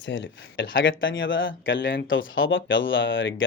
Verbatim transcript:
سالف. الحاجة التانية بقى كلم انت واصحابك يلا رجالة